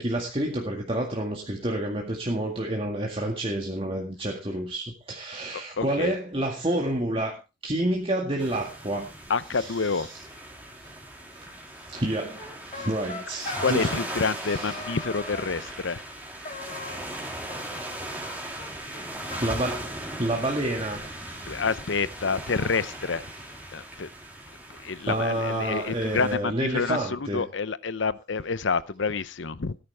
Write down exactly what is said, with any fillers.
chi l'ha scritto, perché tra l'altro è uno scrittore che a me piace molto e non è francese, non è di certo russo. Okay. Qual è la formula chimica dell'acqua? acca due o. Yeah, right. Qual è il più grande mammifero terrestre? La, ba- la balena. Aspetta, terrestre. La, ah, il più grande eh, mammifero in assoluto è, la, è, la, è esatto, bravissimo.